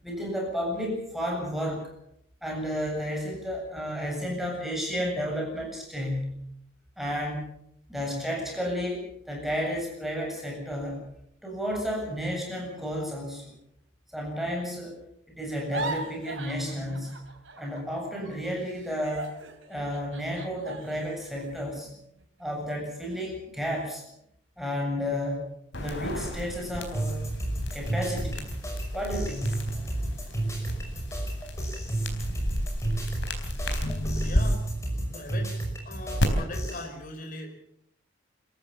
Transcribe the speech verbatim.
within the public farm work and uh, the ascent, uh, ascent of Asian development state and the strategically the guidance private sector towards of national goals also. Sometimes uh, it is a developing a nations and often really the uh, narrow the private sectors of that filling gaps and uh, the weak stages of uh, capacity. What do you think? Yeah, private uh, products are usually